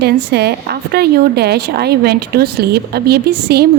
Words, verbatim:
Sentence है after you dash I went to sleep. अब ये भी सेम